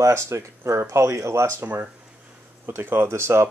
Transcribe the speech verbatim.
elastic or polyelastomer, what they call it, this uh,